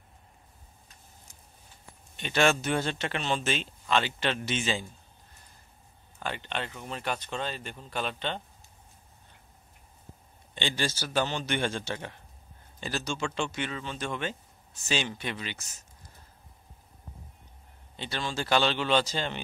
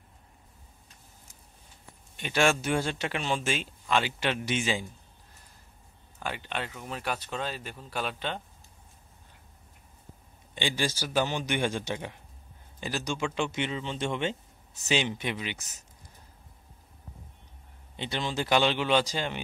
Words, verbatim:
এটা দুই হাজার টাকার মধ্যেই আরেকটা ডিজাইন, আরেক আরেক রকমের কাজ করা। এই দেখুন কালারটা। এই ড্রেসটার দামও দুই হাজার টাকা। এটা দুপাট্টাও পিওরের মধ্যে হবে, সেম ফেব্রিক্স। এটার মধ্যে কালারগুলো আছে, আমি